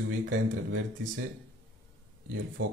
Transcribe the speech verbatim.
se ubica entre el vértice y el foco.